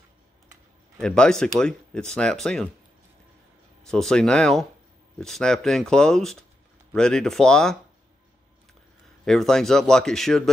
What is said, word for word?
And basically, it snaps in. So see now, it's snapped in closed, ready to fly. Everything's up like it should be.